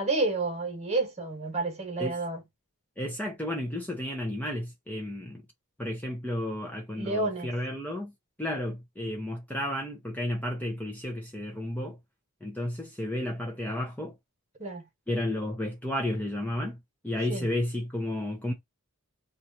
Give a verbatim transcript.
Amadeo y eso, me parece Es, Gladiador. exacto, bueno, incluso tenían animales. Em, por ejemplo, a cuando fui a Leones. verlo, claro, eh, mostraban, porque hay una parte del Coliseo que se derrumbó, entonces se ve la parte de abajo, Claro, que eran los vestuarios, le llamaban, y ahí se sí. ve, sí, como